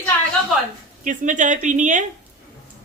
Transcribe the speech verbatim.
कौन? किसमें चाय पीनी है?